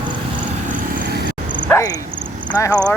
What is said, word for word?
Hey, 你好。